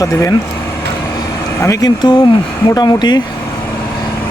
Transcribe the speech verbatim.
দেবেন। আমি কিন্তু মোটামুটি